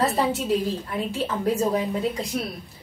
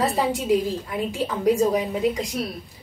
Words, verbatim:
स्तनांची देवी आणि ती अंबेजोगाईमध्ये कशी